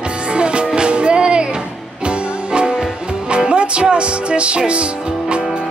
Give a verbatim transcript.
My trust issues